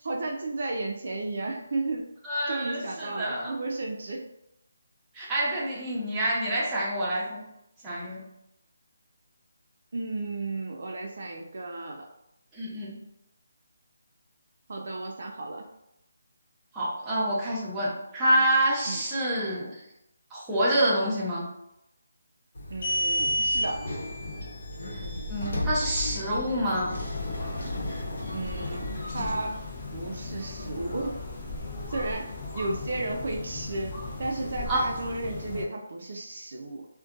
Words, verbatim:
好像近在眼前一样。终于嗯，想到了，是的。甚至哎，对你你你来你来想一个，我来想一个。嗯，我来想一个。嗯嗯，好的，我想好了。好，嗯，我开始问，它嗯是活着的东西吗？嗯，是的。嗯，它是食物吗？嗯，它不是食物，虽然有些人会吃，但是在大啊，众认知里，它不是食物。